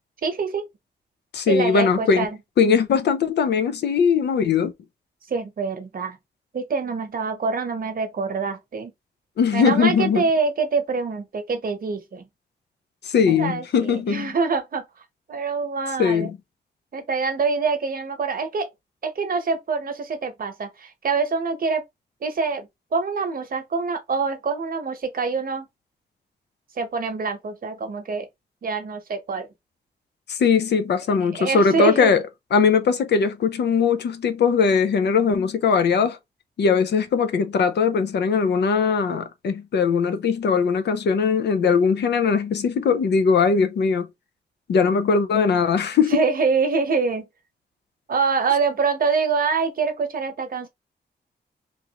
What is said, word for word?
Sí, sí, sí, sí la Sí, llegué a bueno, Queen, escuchar. Queen es bastante también así movido. Sí, es verdad. Viste, no me estaba acordando, me recordaste. Menos mal que te, que te pregunté, que te dije. Es Sí, así. Pero mal. sí, Me está dando idea que yo no me acuerdo. Es que, es que no sé por, no sé si te pasa, que a veces uno quiere, dice, pon una música, escoge una, o escoge una música y uno se pone en blanco, o sea, como que ya no sé cuál. sí, sí, pasa mucho. Eh, Sobre todo sí, que a mí me pasa que yo escucho muchos tipos de géneros de música variados y a veces es como que trato de pensar en alguna, este, algún artista o alguna canción en- en- de algún género en específico y digo, ay, Dios mío, ya no me acuerdo de nada. sí. O, o de pronto digo, ay, quiero escuchar esta canción.